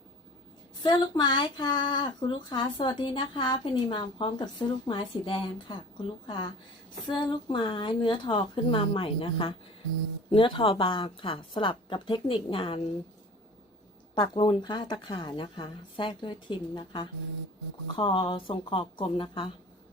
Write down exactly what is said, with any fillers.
เสื้อลูกไม้ค่ะคุณลูกค้าสวัสดีนะคะเพนนีมาพร้อมกับเสื้อลูกไม้สีแดงค่ะคุณลูกค้าเสื้อลูกไม้เนื้อทอขึ้นมาใหม่นะคะเนื้อทอบางค่ะสลับกับเทคนิคงานปักลนผ้าตะข่ายนะคะแทรกด้วยทิมนะคะคอทรงคอกลมนะคะ